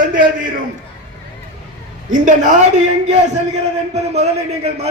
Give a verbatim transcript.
இந்த நாடு எங்கே செல்கிறது என்பது முதலில் நீங்கள்